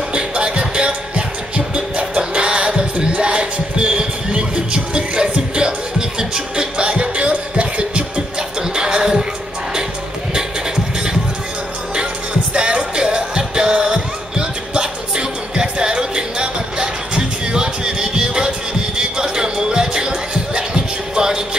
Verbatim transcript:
Я хочу быть автоматом, стрелять в птиц. Не хочу быть красивым, не хочу быть богатым. Я хочу быть автоматом. Старуха одна, люди пахнут супом, как старухи на мордаче. Чуть-чуть очереди, в очереди к кожному врачу. Я ничего не